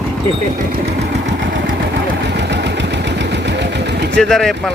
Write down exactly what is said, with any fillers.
ఇచ్చేదారా చెప్ప